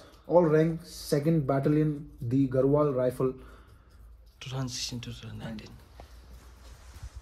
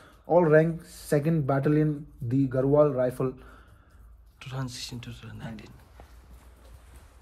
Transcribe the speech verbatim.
All rank second Battalion, the Garhwal Rifle. Transition to nineteen.